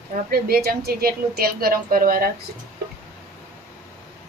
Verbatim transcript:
આપણે બે ચમચી જેટલું તેલ ગરમ કરવા રાખશું.